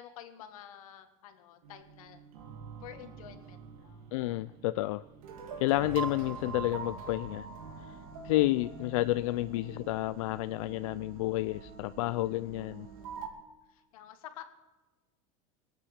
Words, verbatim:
mo kayong mga ano, time na for enjoyment. Mm, totoo. Kailangan din naman minsan talagang magpahinga. Kasi masyado rin kaming busy sa ta mga kanya-kanya naming buhay, eh, sa trabaho, ganyan. Kaya nga saka